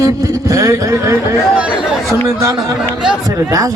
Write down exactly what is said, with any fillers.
Hey, hey, hey, hey. Sementara. Cerdas.